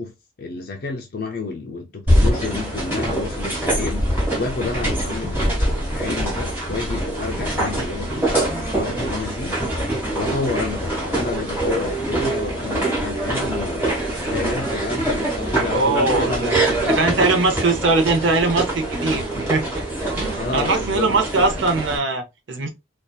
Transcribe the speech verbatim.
الذكاء الاصطناعي والتكنولوجيا ممكن إنها توصل للتغيير وآخد أنا من كل حاجة عيني وآجي أرجع تاني عشان انت ايلون ماسك لسه قلت انت ايلون ماسك الجديد. انا حاسس ان ايلون ماسك اصلا